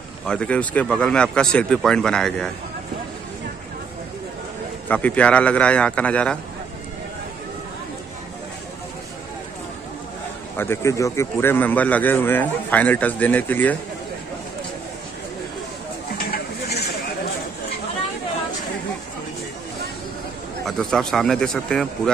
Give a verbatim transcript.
और देखिए उसके बगल में आपका सेल्फी पॉइंट बनाया गया है। काफी प्यारा लग रहा है यहाँ का नज़ारा। और देखिए जो कि पूरे मेंबर लगे हुए हैं फाइनल टच देने के लिए। और दोस्तों आप सामने देख सकते हैं पूरा